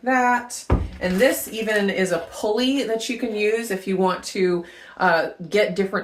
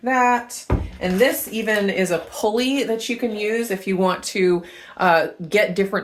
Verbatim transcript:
that. And this even is a pulley that you can use if you want to uh, get different